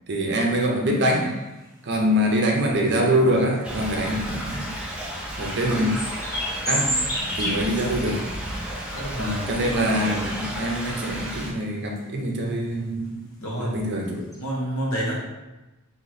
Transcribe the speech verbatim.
thì em mới còn biết đánh. Còn mà đi đánh mà để giao lưu được á, là phải một cái mình ăn thì mới giao lưu được. À, cho nên là em sẽ ít người gặp, ít người chơi. Đúng rồi, bình thường. Môn môn đấy đó.